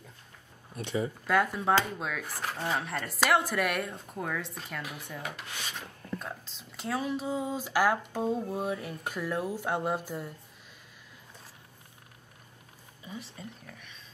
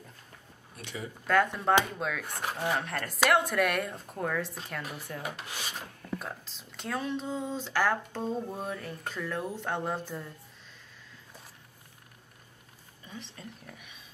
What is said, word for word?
Okay. Bath and Body Works um, had a sale today, of course, the candle sale. I got some candles, apple, wood, and clove. I love the... What's in here?